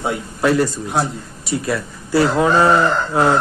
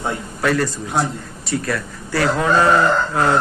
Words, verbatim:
पहले सूए? हाँ जी। ठीक है। ते हुण